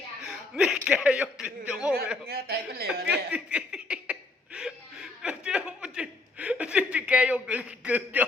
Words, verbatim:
นี่แกยกขึ้นจมูกเลยเงื้อไตมันเหลวเลยเดี๋ยวมันจะจะแกยกขึ้นขึ้นจ